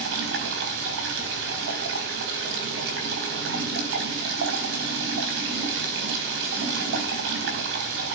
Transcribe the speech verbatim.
(no speech)